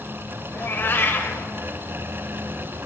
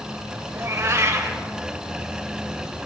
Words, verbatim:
(no speech)